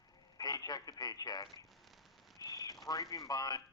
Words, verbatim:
paycheck to paycheck, scraping by